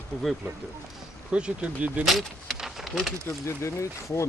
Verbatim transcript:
виплати. Хочуть об'єднати, хочуть об'єднати фонд.